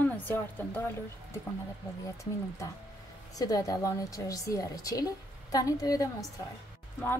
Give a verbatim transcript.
Në zjarë të ndalur, dikon edhe për dhjetë minuta. Si duhet e dhoni që është zjarë e qili, tani të ju demonstroj. Ma